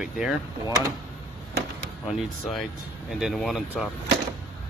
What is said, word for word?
Right there, one on each side and then one on top.